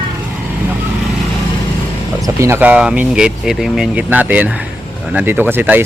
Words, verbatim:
No. Sa pinaka main gate, ito yung main gate natin. Nandito kasi tayo